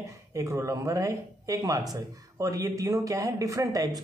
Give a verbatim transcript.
एक roll number है, एक मार्क्स है, और ये तीनों क्या है, डिफरेंट टाइप्स